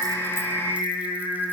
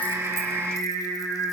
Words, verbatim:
(no speech)